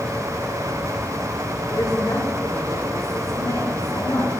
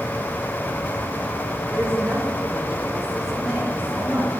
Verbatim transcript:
There's another page that says